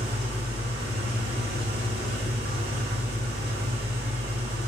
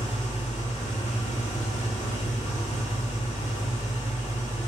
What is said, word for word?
(no speech)